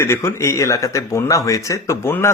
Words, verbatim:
দেখুন এই এলাকাতে বন্যা হয়েছে, তো বন্যা